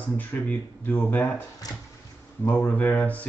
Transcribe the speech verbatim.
Tribute dual bat, Mo Rivera.